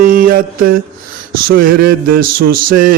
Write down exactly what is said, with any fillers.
Suhrud Suse